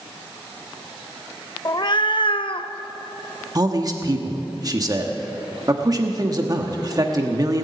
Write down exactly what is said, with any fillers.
All these people, she said, are pushing things about, affecting millions